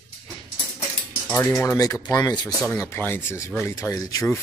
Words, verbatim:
I already want to make appointments for selling appliances, really tell you the truth.